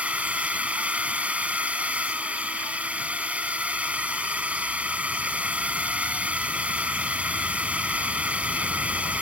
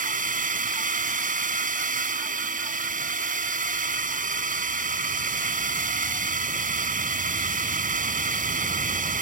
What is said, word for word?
(no speech)